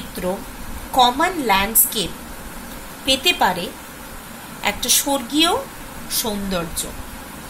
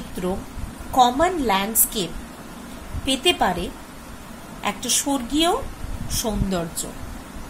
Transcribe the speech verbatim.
চিত্র common landscape পেতে পারে একটা স্বর্গীয় সৌন্দর্য।